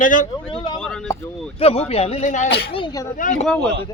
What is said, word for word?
હું પ્યાલી લઈને આવ્યો